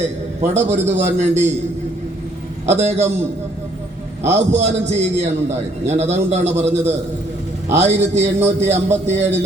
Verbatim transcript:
പടപൊരുതുവാൻ വേണ്ടി അദ്ദേഹം ആഹ്വാനം ചെയ്യുകയാണ് ഉണ്ടായത്. ഞാൻ അതുകൊണ്ടാണ് പറഞ്ഞത് ആയിരത്തി എണ്ണൂറ്റി അമ്പത്തി ഏഴിൽ